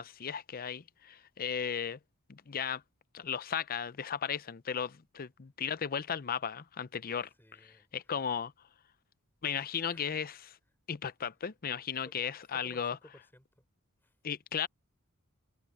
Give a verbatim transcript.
si es que hay, eh, ya los saca, desaparecen, te los te tiras de vuelta al mapa anterior. Sí. Es como, me imagino que es impactante, me imagino que es algo... cinco por ciento. Y claro,